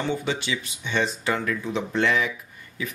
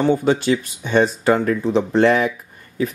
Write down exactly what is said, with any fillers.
Some of the chips has turned into the black. If